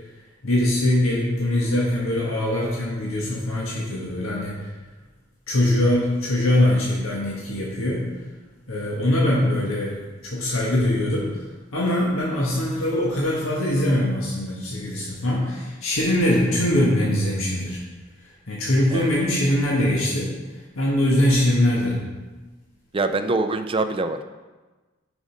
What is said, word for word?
birisi gelip bunu izlerken böyle ağlarken videosunu falan çekiyordu. Böyle hani çocuğa, çocuğa da aynı şekilde aynı etki yapıyor. Ee, ona ben böyle çok saygı duyuyordum. Ama ben Aslan Kralı o kadar fazla izlemedim aslında çizgi dizi falan. Şirinler'in tüm bölümlerini izlemişimdir. Yani çocukluğum benim Şirinler'le geçti. Ben de o yüzden Şirinler dedim. Ya bende Orgun Çağ bile var.